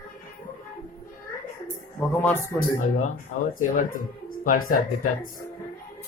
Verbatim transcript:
ముఖం మార్చుకుంది. అదో అవ చేయబడుతుంది స్పర్శ ది టచ్